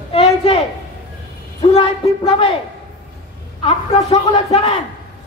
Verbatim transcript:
এই যে জুলাই বিপ্লবে আপনারা সকলে জানেন